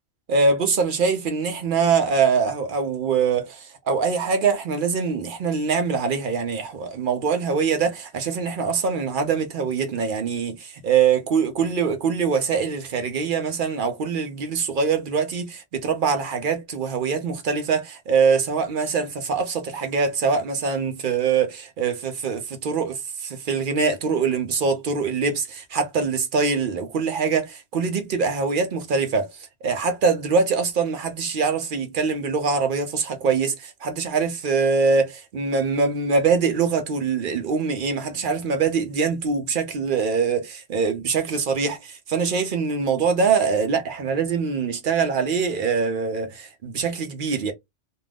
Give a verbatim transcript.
آه، بص انا شايف ان احنا آه، او او او اي حاجه احنا لازم احنا اللي نعمل عليها. يعني حو- موضوع الهويه ده انا شايف ان احنا اصلا انعدمت هويتنا. يعني آه، كل كل كل وسائل الخارجيه مثلا، او كل الجيل الصغير دلوقتي بيتربى على حاجات وهويات مختلفه. آه، سواء مثلا في في ابسط الحاجات، سواء مثلا في آه، في في, في طرق في, في الغناء، طرق الانبساط، طرق اللبس، حتى الستايل وكل حاجه. كل دي بتبقى هويات مختلفه. حتى دلوقتي اصلا محدش يعرف يتكلم بلغة عربية فصحى كويس. محدش عارف آه، م- م- مبادئ لغته ال- الام ايه. محدش عارف مبادئ ديانته بشكل آه، آه، بشكل صريح. فانا شايف ان الموضوع ده آه، لا احنا لازم نشتغل عليه آه، بشكل كبير يعني.